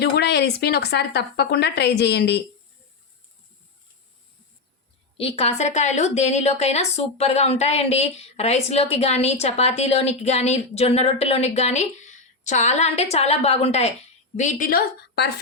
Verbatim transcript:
ఇది కూడా ఈ రెసిపీని ఒకసారి తప్పకుండా ట్రై చేయండి. ఈ కాసరకాయలు దేనిలోకైనా సూపర్గా ఉంటాయండి. రైస్లోకి కానీ, చపాతీలోనికి కానీ, జొన్న రొట్టెలోనికి కానీ చాలా అంటే చాలా బాగుంటాయి. వీటిలో పర్ఫెక్ట్